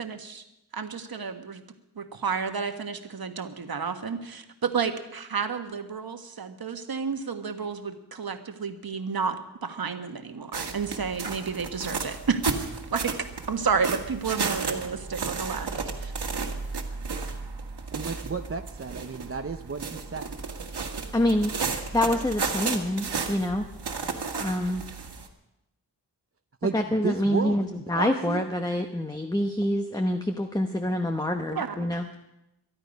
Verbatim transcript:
finish. I'm just going to re- require that I finish because I don't do that often. But like, had a liberal said those things, the liberals would collectively be not behind them anymore and say maybe they deserved it. Like, I'm sorry, but people are more realistic on the left. And like what Beck said, I mean, that is what he said. I mean, that was his opinion, you know? Um, but like, that doesn't mean world, he has to die for it, but I maybe he's, I mean, people consider him a martyr, yeah. you know?